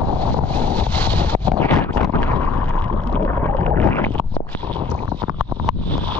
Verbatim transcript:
(no speech)